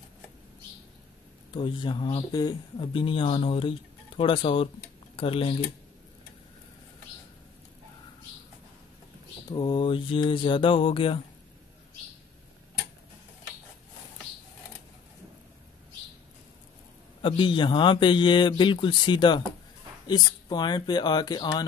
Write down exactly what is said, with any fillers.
तो यहाँ पे अभी नहीं ऑन हो रही, थोड़ा सा और कर लेंगे। तो ये ज़्यादा हो गया, अभी यहाँ पे ये बिल्कुल सीधा इस पॉइंट पे आके ऑन